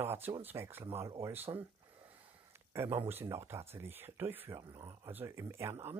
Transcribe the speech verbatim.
Generationswechsel mal äußern. Man muss ihn auch tatsächlich durchführen. Also im Ehrenamt